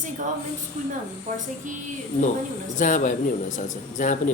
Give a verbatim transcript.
government स्कुलमा हुनुपर्छ कि जहाँ भए पनि हुनसक्छ, जहाँ पनि